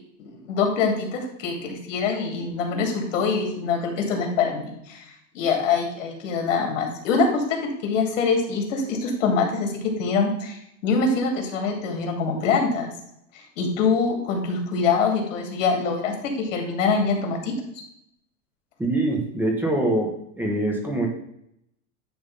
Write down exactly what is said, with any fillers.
dos plantitas que crecieran y no me resultó y dije: "No, creo que esto no es para mí". Y a ahí ahí quedó nada más. Y una cosita que te quería hacer es, y estos estos tomates así que te dieron, yo imagino que solamente te los dieron como plantas, y tú con tus cuidados y todo eso, ¿ya lograste que germinaran ya tomatitos? Sí, de hecho, eh, es como